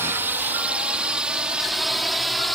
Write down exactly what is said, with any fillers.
(no speech)